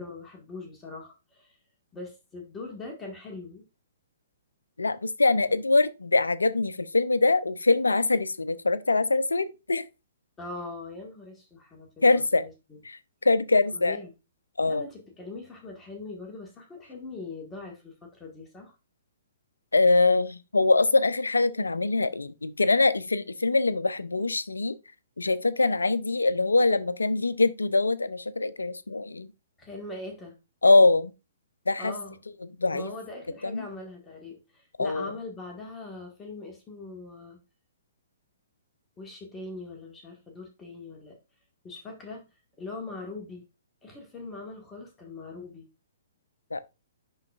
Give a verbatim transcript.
ما باحبوش بصراحة، بس الدور ده كان حلو. لأ بُصّي أنا إدوارد عجبني في الفيلم ده وفيلم عسل أسود، اتفرجتِ على عسل أسود؟ آه، يا نهار أسوح على فيلم عسل كارثة، أسود، كان كارثة، فظيع. لأ ما آه. أنتِ بتتكلمي في أحمد حلمي برضه، بس أحمد حلمي ضاعف الفترة دي صح؟ آآ هو أصلًا آخر حاجة كان عاملها إيه؟ يمكن أنا الفيل الفيلم اللي ما باحبوش ليه وشايفاه كان عادي، اللي هو لمّا كان ليه جِدُّه دوّة، أنا مش فاكرة كان اسمه إيه. خيال مآتة. آه، ده آه، حسيته ما هو ضعيف ده آخر حاجة جدًا. عملها تقريبًا، لأ آه. عمل بعدها فيلم اسمه وِش تاني والّا مش عارفة دور تاني والّا مش فاكرة، اللي هو مع روبي، آخر فيلم عمله خالص كان مع روبي. لأ.